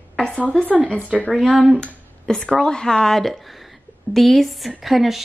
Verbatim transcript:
I saw this on Instagram. This girl had these kind of